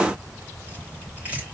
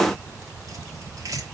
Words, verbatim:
(no speech)